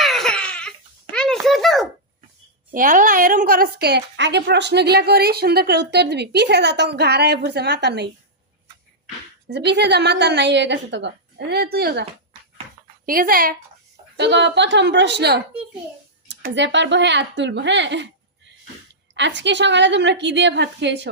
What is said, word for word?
আল্লাহ এরম করস কে? আগে প্রশ্নগুলা করি, সুন্দর করে উত্তর দিবি। পিছে যা, তোকে ঘাড়ায় পড়ছে, মাথা নাই। পিছে যা, মাথা নাই হয়ে গেছে তোকে। তুইও যা, ঠিক আছে? তোকে প্রথম প্রশ্ন, যে পারবো হ্যাঁ হাত তুলবো। হ্যাঁ, আজকে সকালে তোমরা কি দিয়ে ভাত খেয়েছো?